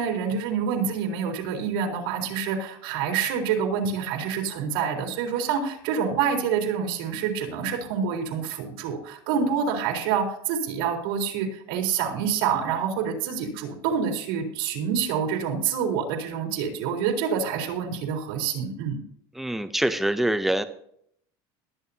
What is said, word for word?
人，就是你如果你自己没有这个意愿的话，其实还是这个问题还是是存在的。所以说像这种外界的这种形式，只能是通过一种辅助，更多的还是要自己要多去哎想一想，然后或者自己主动的去寻求这种自我的这种解决，我觉得这个才是问题的核心。嗯嗯，确实就是人